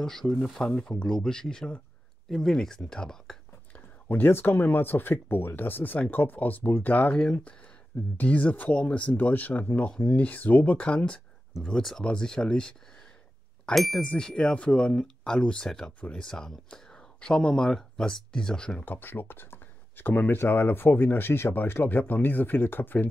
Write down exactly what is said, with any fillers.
Schöne Pfanne von Global Shisha, dem wenigsten Tabak. Und jetzt kommen wir mal zur Fig Bowl. Das ist ein Kopf aus Bulgarien. Diese Form ist in Deutschland noch nicht so bekannt, wird es aber sicherlich. Eignet sich eher für ein Alu-Setup, würde ich sagen. Schauen wir mal, was dieser schöne Kopf schluckt. Ich komme mir mittlerweile vor wie in der Shisha, aber ich glaube, ich habe noch nie so viele Köpfe hinter.